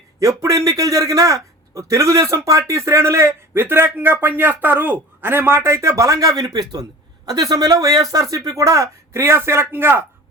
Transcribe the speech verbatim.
ఎప్పుడు ఎన్నికలు జరిగినా తెలుగుదేశం పార్టీ శ్రేణులే వ్యతిరేకంగా పనిచేస్తారు అనే మాట అయితే బలంగా వినిపిస్తుంది. అదే సమయంలో వైఎస్ఆర్సీపీ కూడా క్రియాశీలకంగా